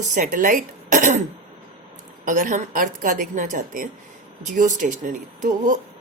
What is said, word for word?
satellite अगर हम अर्थ का देखना चाहते हैं जियो स्टेशनरी, तो वो